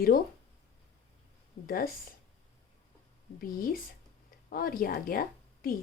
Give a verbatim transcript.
Zero, दस, बीस और ये आ गया तीस।